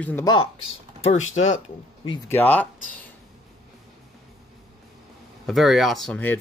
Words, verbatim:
in the box. First up, we've got a very awesome head